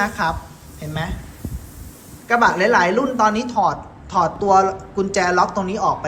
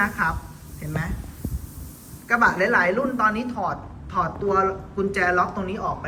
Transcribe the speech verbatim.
นะครับเห็นไหมกระบะหลายๆรุ่นตอนนี้ถอดถอดตัวกุญแจล็อกตรงนี้ออกไป